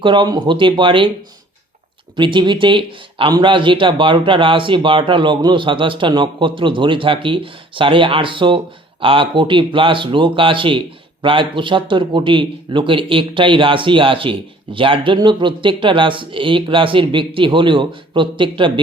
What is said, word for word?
ব্যতিক্রম হতে পারে। পৃথিবীতে আমরা যেটা বারোটা রাশি বারোটা লগ্ন সাতাশটা নক্ষত্র ধরে থাকি, সাড়ে আটশো কোটি প্লাস লোক আছে, প্রায় পঁচাত্তর কোটি লোকের একটাই রাশি আছে, যার জন্য প্রত্যেকটা রাশি এক রাশির ব্যক্তি হলেও প্রত্যেকটা